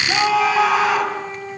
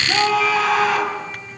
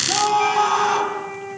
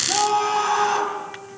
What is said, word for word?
(no speech)